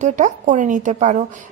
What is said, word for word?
তো এটা করে নিতে পারো।